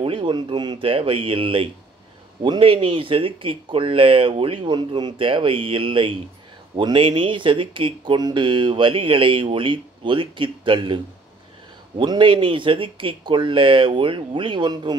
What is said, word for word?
ஒளி ஒன்றும் தேவையில்லை. உன்னை நீ செதுக்கிக் கொள்ள ஒளி ஒன்றும் தேவையில்லை. உன்னை நீ செதுக்கிக் கொண்டு வலிகளை ஒளி ஒதுக்கித் தள்ளு. உன்னை நீ செதுக்கிக் கொள்ள ஒளி ஒன்றும்